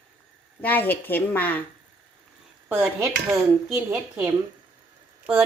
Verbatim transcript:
ได้เห็ดเข็มมาเปิดเห็ดเพิงกินเห็ดเข็มเปิด